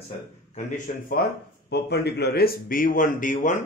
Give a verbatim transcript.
Condition for perpendicular is B one D one